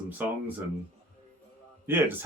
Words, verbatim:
some songs and yeah, just